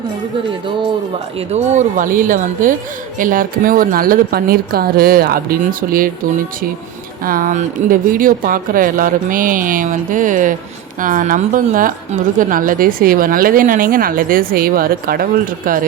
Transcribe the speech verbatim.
முருகர் ஏதோ ஒரு வ ஏதோ ஒரு வழியில் வந்து எல்லாருக்குமே ஒரு நல்லது பண்ணியிருக்காரு அப்படின்னு சொல்லி தோணுச்சு. இந்த வீடியோ பார்க்குற எல்லாருமே வந்து நம்புங்க, முருகர் நல்லதே செய்வார். நல்லதே நினைங்க, நல்லதே செய்வார். கடவுள் இருக்கார்.